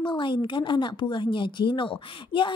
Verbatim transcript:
melainkan anak buahnya Gino, yakni